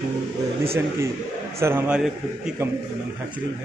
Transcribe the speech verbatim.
Mission की sir हमारे खुद की मैन्युफैक्चरिंग है।